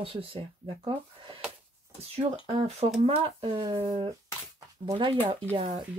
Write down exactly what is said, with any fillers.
on se sert, d'accord? Sur un format, euh, bon là il y a, il y a, il